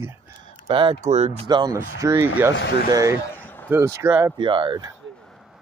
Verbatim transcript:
backwards down the street yesterday to the scrapyard.